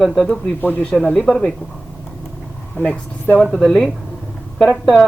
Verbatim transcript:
ಅಂತದ್ದು ಪ್ರಿಪೋಸಿಷನ್ ಅಲ್ಲಿ ಬರಬೇಕು. Next ಸೆವೆಂತ್ದಲ್ಲಿ correct